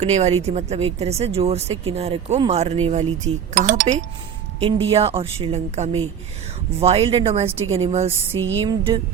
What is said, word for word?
ठोकने वाली थी, मतलब एक तरह से जोर से किनारे को मारने वाली थी। कहाँ पे? इंडिया और श्रीलंका में। Wild and domestic animals seemed